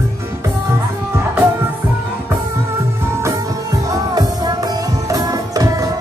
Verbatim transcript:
(no speech)